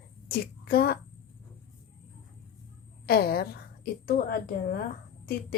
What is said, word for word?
Jika R itu adalah titik